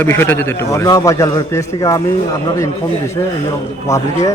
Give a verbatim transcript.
বিষয়টা যদি একটু বলেন। আমরা বাজালবাড়ি পেজ থেকে আমি আপনারা ইনফর্ম দিছে পাবলিকে